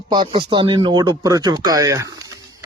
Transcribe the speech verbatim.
Pakistani note ਉੱਪਰ ਚਿਪਕਾਏ ਆ।